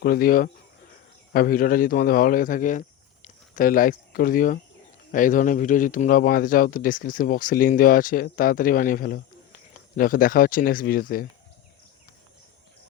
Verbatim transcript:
করে দিও। আর ভিডিওটা যদি তোমাদের ভালো লেগে থাকে তাহলে লাইক করে দিও। আর এই ধরনের ভিডিও যদি তোমরা বানাতে চাও তো ডেসক্রিপশন বক্সে লিঙ্ক দেওয়া আছে, তাড়াতাড়ি বানিয়ে ফেলো। দেখা হচ্ছে নেক্সট ভিডিওতে।